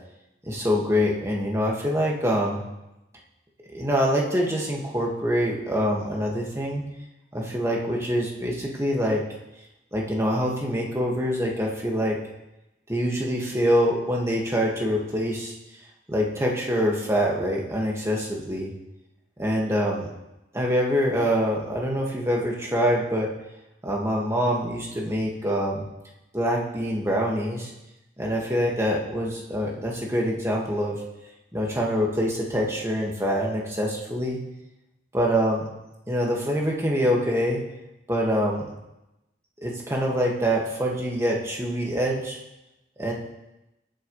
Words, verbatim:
is so great. And you know, I feel like um you know, I like to just incorporate um another thing. I feel like which is basically like like you know healthy makeovers. Like I feel like they usually fail when they try to replace like texture or fat, right, unexcessively. And um, have you ever? Uh, I don't know if you've ever tried, but uh, my mom used to make um, black bean brownies, and I feel like that was uh, that's a great example of you know trying to replace the texture and fat unsuccessfully. But um, you know the flavor can be okay, but um, it's kind of like that fudgy yet chewy edge, and